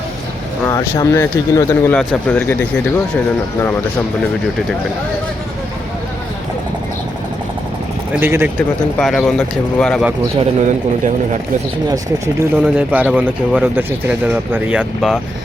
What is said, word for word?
আর সামনে কী কী নতুনগুলো আছে আপনাদেরকে দেখিয়ে দেবো, সেই জন্য আপনারা আমাদের সম্পূর্ণ ভিডিওটি দেখবেন। এদিকে দেখতে পাচ্ছেন পায়রা বন্ধক খেপুপাড়া বা ঘোষাহাটে নতুন কোনোটি এখনো ঘাট প্লেস আছে। আজকে শিডিউল অনুযায়ী পায়রা বন্ধক খেপুপাড়ার উদ্দেশ্যে ছেড়ে যাবে আপনার ইয়াদ বা